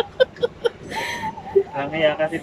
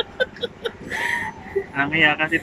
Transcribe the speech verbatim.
Nakakaya kasi